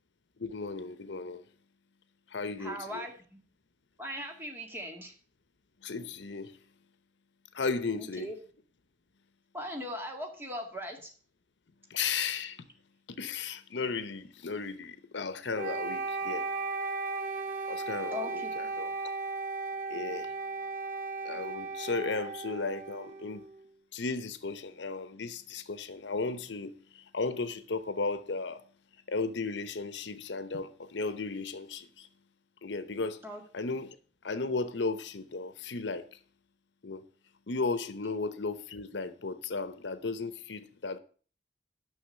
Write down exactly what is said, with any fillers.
Good morning, good morning. How are you doing How today? are you? Fine, happy weekend. Same to you. How are you doing today? Okay. Fine, no, I woke you up, right? Not really, not really. I was kind of a weak, yeah. I was kind of a weak, Okay. I know. Yeah. Um, so um, so like um, in today's discussion, um, this discussion, I want to, I want us to talk about uh, healthy relationships and um, unhealthy relationships. Yeah, because Okay. I know, I know what love should uh, feel like. You know, we all should know what love feels like, but um, that doesn't feel that